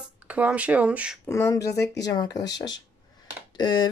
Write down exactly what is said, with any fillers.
kıvam şey olmuş. Bundan biraz ekleyeceğim arkadaşlar. Ee,